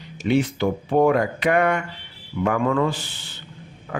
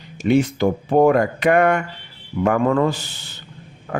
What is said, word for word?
Listo, por acá. Vámonos.